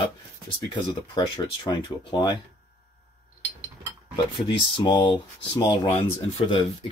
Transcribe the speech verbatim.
up just because of the pressure it's trying to apply. But for these small, small runs and for the